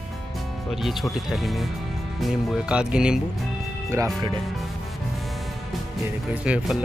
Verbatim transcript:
और ये छोटी थैली में नींबू है, कादगी नींबू ग्राफ्टेड है। ये देखो इसमें फल